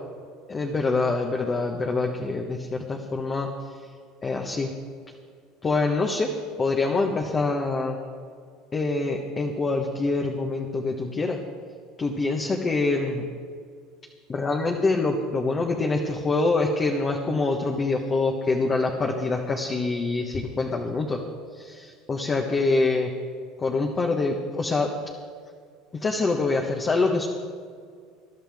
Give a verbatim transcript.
Es verdad, es verdad, es verdad que de cierta forma es así. Pues no sé, podríamos empezar eh, en cualquier momento que tú quieras. Tú piensas que realmente lo, lo bueno que tiene este juego es que no es como otros videojuegos que duran las partidas casi cincuenta minutos. O sea que con un par de... O sea, ya sé lo que voy a hacer. ¿Sabes lo que es?